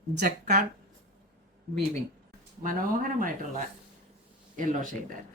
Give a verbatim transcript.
Jacquard weaving മനോഹരമായിട്ടുള്ള yellow shade.